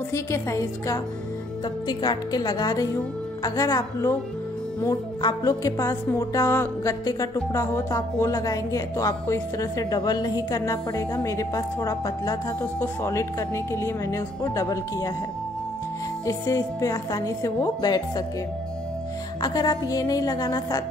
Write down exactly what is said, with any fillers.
उसी के साइज का तख्ती काट के लगा रही हूँ। अगर आप लोग मोट आप लोग के पास मोटा गत्ते का टुकड़ा हो तो आप वो लगाएंगे तो आपको इस तरह से डबल नहीं करना पड़ेगा। मेरे पास थोड़ा पतला था तो उसको सॉलिड करने के लिए मैंने उसको डबल किया है, जिससे इस पे आसानी से वो बैठ सके। अगर आप ये नहीं लगाना